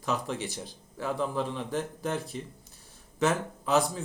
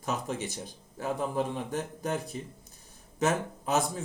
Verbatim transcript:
tahta geçer. Ve adamlarına de, der ki ben azmi